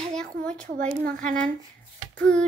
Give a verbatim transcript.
Hari aku mau cobain makanan